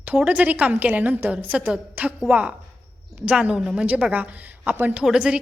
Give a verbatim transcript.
थोडं जरी काम केल्यानंतर सतत थकवा जाणवणं, म्हणजे बघा आपण थोडं जरी